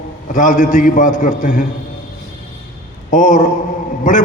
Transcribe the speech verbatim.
राजनीति की बात करते हैं और बड़े